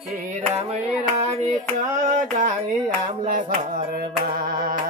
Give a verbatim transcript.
रामै रामी जाने आमला घरमा